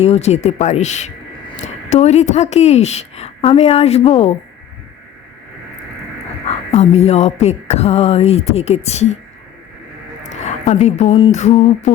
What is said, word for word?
এও যেতে পারিস। তৈরি থাকিস, আমি আসব। আমি অপেক্ষায় থেকেছি। আমি বন্ধু